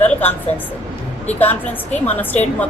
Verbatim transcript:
conference ఈ conference కి మన స్టేట్